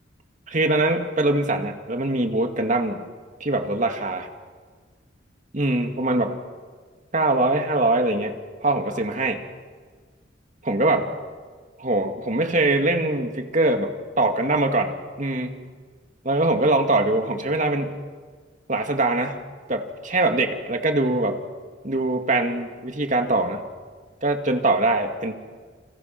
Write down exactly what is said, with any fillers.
คือตอนนั้นไปโรบินสันอ่ะแล้วมันมีบูธกันดั้มที่แบบลดราคาอืมประมาณแบบเก้าร้อยห้าร้อยอะไรเงี้ยพ่อผมก็ซื้อมาให้ผมก็แบบโหผมไม่เคยเล่นฟิกเกอร์แบบต่อกันดั้มมาก่อนอืมแล้วก็ผมก็ลองต่อดูผมใช้เวลาเป็นหลายสัปดาห์นะแบบแค่แบบเด็กอะแล้วก็ดูแบบดูแปลนวิธีการต่อนะก็จนต่อได้เป็น